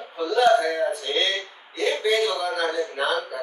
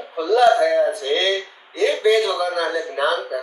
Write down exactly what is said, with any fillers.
ખુલ્લા થયા છે એ પેજ વગરના એટલે જ્ઞાન